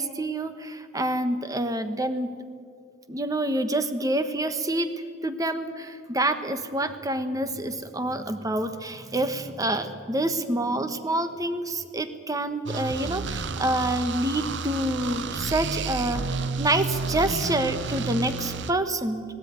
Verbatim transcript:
to you, and uh, then you know you just gave your seat to them. That is what kindness is all about. If uh, these small small things, it can uh, you know uh, lead to such a nice gesture to the next person.